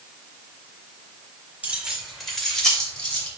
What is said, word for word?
(no speech)